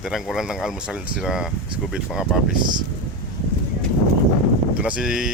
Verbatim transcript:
Tirang ko lang ng almusal sila Scubit mga papis. Ito na si